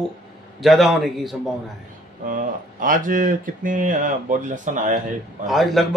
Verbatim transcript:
ज़्यादा होने की संभावना है। आज कितनी बॉडी लहसुन आया है? आज लगभग